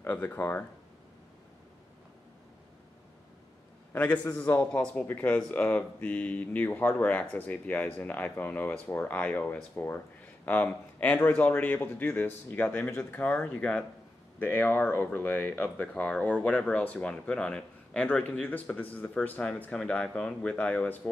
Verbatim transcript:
of the car. And I guess this is all possible because of the new hardware access A P Is in iPhone O S four, i O S four. Um, Android's already able to do this. You got the image of the car, you got the A R overlay of the car, or whatever else you wanted to put on it. Android can do this, but this is the first time it's coming to iPhone with i O S four.